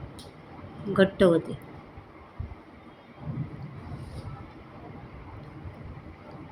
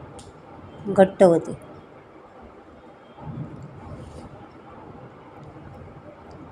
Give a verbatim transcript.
घट्ट होते.